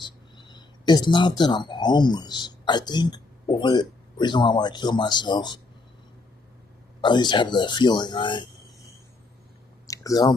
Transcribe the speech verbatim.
It's not that I'm homeless. I think what reason why I want to kill myself, I at least have that feeling, right? Because I don't